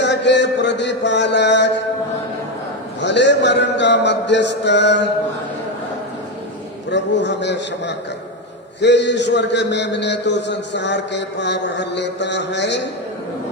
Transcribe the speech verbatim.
के प्रतिपालक, भले मरण का मध्यस्थ प्रभु हमें क्षमा कर। हे ईश्वर के मेमने तो संसार के पाप हर लेता है।